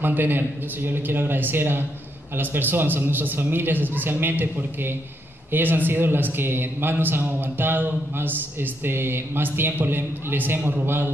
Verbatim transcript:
mantener. Por eso yo le quiero agradecer a, a las personas, a nuestras familias especialmente, porque ellas han sido las que más nos han aguantado, más, este, más tiempo le, les hemos robado.